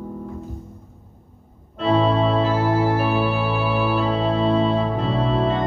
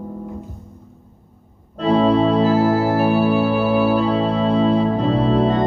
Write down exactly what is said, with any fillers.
(no speech)